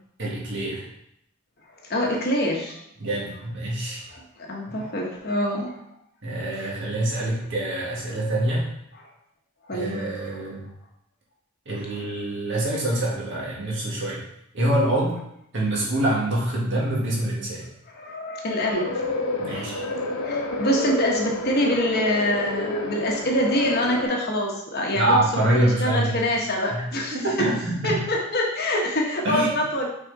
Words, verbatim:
الإكلير. آه إكلير. جامد ماشي. أعتقد اه. آه خليني أسألك آه أسئلة تانية. قولي. آه ال- أسألك سؤال سهل بقى يعني نفصل شوية. إيه هو العضو المسؤول عن ضخ الدم في جسم الإنسان؟ القلب. ماشي. بص انت اثبتت لي بال بالاسئله دي ان انا كده خلاص لا يعني بص ممكن عبقرية اشتغل بصراحة. فراشة بقى. والله